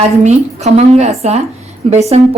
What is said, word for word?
आज मी खमंग असा बेसन